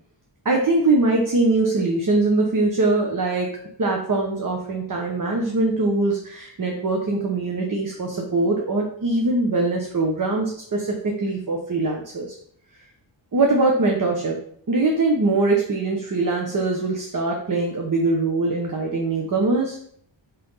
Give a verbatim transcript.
I think we might see new solutions in the future, like platforms offering time management tools, networking communities for support, or even wellness programs specifically for freelancers. What about mentorship? Do you think more experienced freelancers will start playing a bigger role in guiding newcomers?